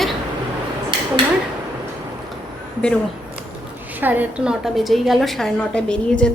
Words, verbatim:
তোমার বেরোবো, সাড়ে আটটা নটা বেজেই গেল, সাড়ে নটায় বেরিয়ে যেতে